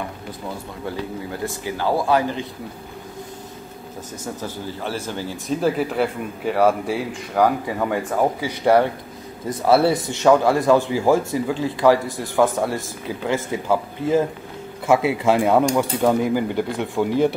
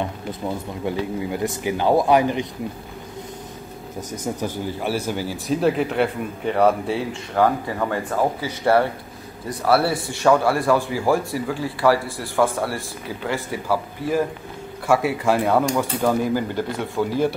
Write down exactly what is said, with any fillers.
Müssen wir uns noch überlegen, wie wir das genau einrichten. Das ist jetzt natürlich alles ein wenig ins Hintergetreffen geraten. Den Schrank, den haben wir jetzt auch gestärkt. Das ist alles, es schaut alles aus wie Holz. In Wirklichkeit ist es fast alles gepresste Papierkacke. Keine Ahnung, was die da nehmen, mit ein bisschen Furnier